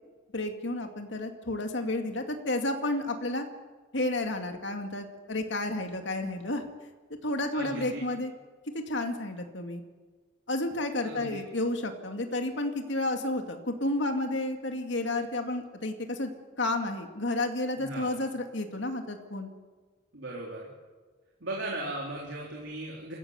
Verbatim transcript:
Break घेऊन आपण त्याला थोडासा वेळ दिला, तर त्याचा पण आपल्याला हे नाही राहणार, काय म्हणतात, "अरे काय राहिलं, काय राहिलं?" तर थोड्या-थोड्या अगदी. ब्रेकमध्ये किती छान सांगितलत तुम्ही. अजून काय करता ये अगदी. येऊ शकतं? म्हणजे तरी पण किती वेळा असं होतं, कुटुंबामध्ये तरी गेल्यावरती आपण आता इथे कसं काम आहे, घरात गेलं तर हां, सहजच र येतो ना हातात फोन. बरोबर. बघा ना, मग जेव्हा तुम्ही